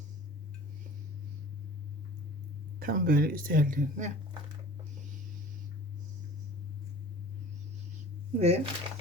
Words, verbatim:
Tam böyle üzerlerine ve